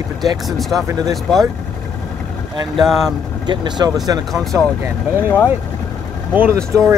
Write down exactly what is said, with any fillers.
the decks and stuff into this boat and um, getting myself a centre console again. But anyway, more to the story.